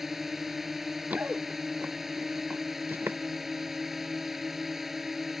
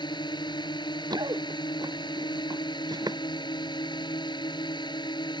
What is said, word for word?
(no speech)